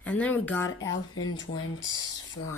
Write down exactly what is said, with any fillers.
And then we got Elephant went flying.